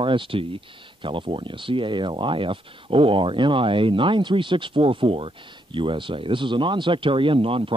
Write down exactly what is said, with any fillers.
R S T, California. C A L I F O R N I A nine three six four four, U S A. This is a non-sectarian, non-profit